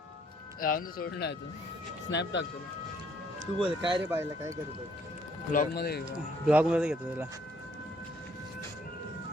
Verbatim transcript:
सोडून नाही तू स्नॅप टाकतो तू बोल काय रे बायला काय करतो ब्लॉग मध्ये ब्लॉग मध्ये घेतो त्याला